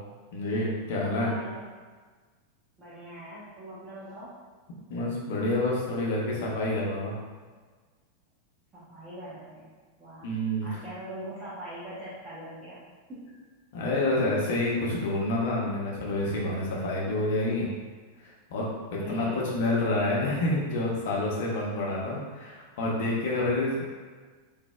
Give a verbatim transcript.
जी क्या हाल है। बढ़िया है। तुम अपना बताओ। बस बढ़िया, बस थोड़ी घर की सफाई कर रहा था। सफाई कर रहे थे? वाह। हम्म। आज क्या तो तुमको सफाई का चस्का लग गया। अरे बस ऐसे ही कुछ ढूंढना था, मैंने कहा चलो इसी बहाने सफाई भी हो जाएगी। और इतना हम्म। कुछ मिल रहा है जो सालों से बंद पड़ा था। और देख के लग रही थी।